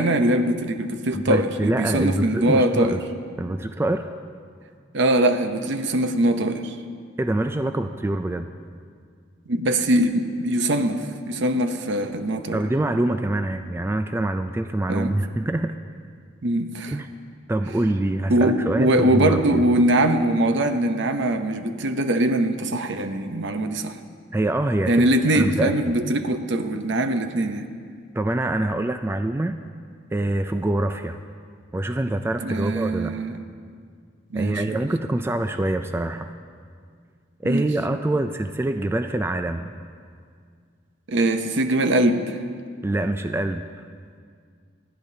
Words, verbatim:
لا اللي هي البطريق البطريق طائر لا بيصنف من البطريق نوع مش طائر. طائر. البطريق طائر؟ اه لا البطريق يصنف من نوع طائر. ايه ده ماليش علاقة بالطيور بجد. بس ي- يصنف يصنف آه، نوع طب دي طائر. معلومة كمان يعني يعني انا كده معلومتين في اه. معلومة. مم. طب قول لي هسألك و- سؤال و- وبرضه و... والنعام وموضوع ان النعامة مش بتطير ده تقريبا انت صح يعني المعلومة دي صح. هي اه هي يعني كده انا الاتنين فاهم متأكد. البطريق والط- والنعام الاتنين يعني. طب انا انا هقول لك معلومة آه، في الجغرافيا واشوف انت هتعرف تجاوبها ولا لا. آه هي هي ماشي. ممكن تكون صعبة شوية بصراحة. ايه هي ماشي. اطول سلسلة جبال في العالم؟ آه سلسلة جبال الألب. لا مش الألب.